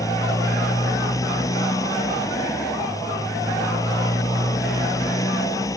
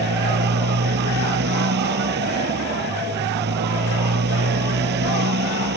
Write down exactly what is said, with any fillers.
(no speech)